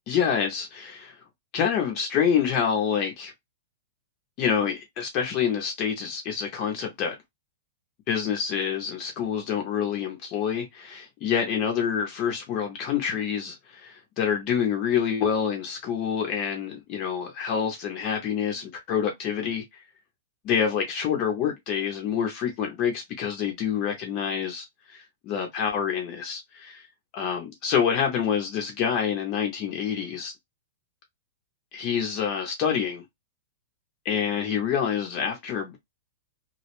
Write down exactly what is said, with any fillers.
Yeah, it's kind of strange how, like, you know, e- especially in the States, it's, it's a concept that businesses and schools don't really employ. Yet in other first world countries that are doing really well in school and, you know, health and happiness and productivity, they have like shorter work days and more frequent breaks because they do recognize the power in this. Um, so what happened was this guy in the nineteen eighties, he's uh, studying, and he realizes after